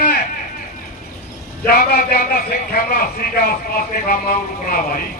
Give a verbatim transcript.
ਜਿਆਦਾ ਜਿਆਦਾ ਸਿੱਖਿਆ ਦਾ ਸੀਗਾ ਆਸ ਪਾਸੇ ਕੰਮਾਂ ਨੂੰ ਬਣਾ ਭਾਈ